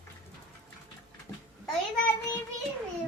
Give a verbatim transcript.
Oyun oynayabilir miyim?